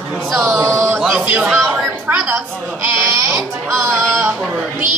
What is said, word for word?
So this is our product, and uh, we